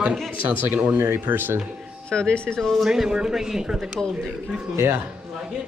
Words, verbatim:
It sounds like an ordinary person. So this is all they were bringing for the cold dig. Yeah.